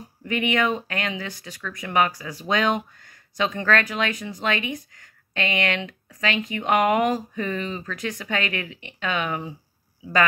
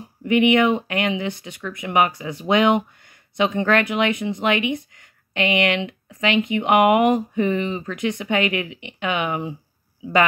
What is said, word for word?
video and this description box as well. So congratulations, ladies. And thank you all who participated um, by